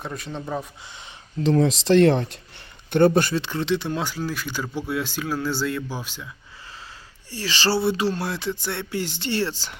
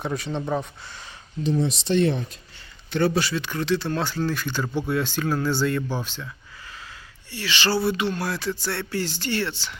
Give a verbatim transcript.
коротше, набрав. Думаю, стоять. Треба ж відкрутити масляний фільтр, поки я сильно не заїбався. І що ви думаєте, це піздець?